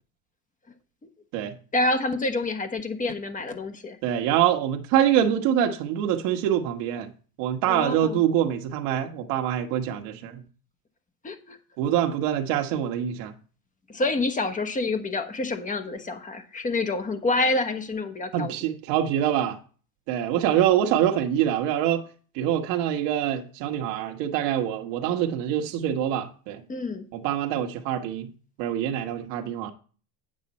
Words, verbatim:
对，然后他们最终也还在这个店里面买了东西。对，然后我们他那个路就在成都的春熙路旁边，我们大了之后路过，每次他们还我爸妈还给我讲这事，不断不断的加深我的印象。所以你小时候是一个比较是什么样子的小孩？是那种很乖的，还是是那种比较调皮调皮的吧？对，我小时候我小时候很 E 的，我小时候比如说我看到一个小女孩，就大概我我当时可能就四岁多吧，对，嗯，我爸妈带我去哈尔滨，不是我爷爷奶奶带我去哈尔滨玩。